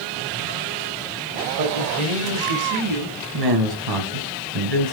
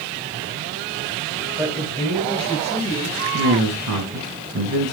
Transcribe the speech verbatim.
But the thing is, you see, no, it's possible.